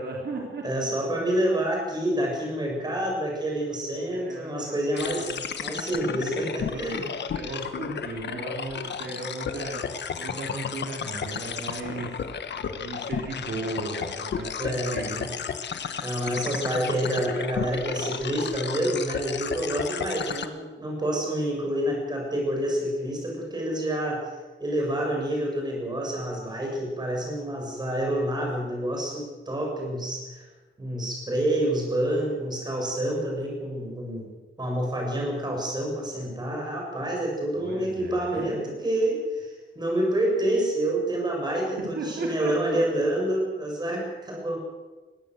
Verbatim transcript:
É só para me levar aqui, daqui no mercado, daqui ali no centro, umas coisinhas mais, mais simples. Não, essa parte aí da galera que é ciclista mesmo, né, eles colocam mais, né? Não posso me incluir na categoria ciclista porque eles já elevaram o nível do negócio, umas bikes, parecem umas aeronaves, um negócio top, uns, uns freios, bancos, uns calção também, com, com uma almofadinha no calção para sentar. Rapaz, é todo um equipamento que não me pertence. Eu tendo a bike, todo chinelão ali andando, tá certo? Tá bom.